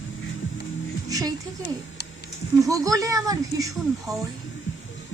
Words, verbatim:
সেই থেকে ভূগোলে আমার ভীষণ ভয়।